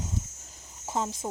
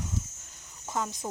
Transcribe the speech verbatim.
ความสูง